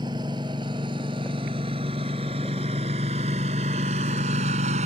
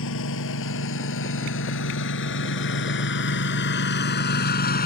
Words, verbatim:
(no speech)